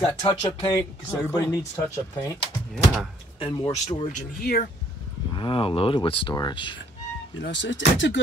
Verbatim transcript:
Got touch-up paint, because oh, everybody cool. needs touch-up paint. Yeah. And more storage in here. Wow, loaded with storage. You know, so it's, it's a good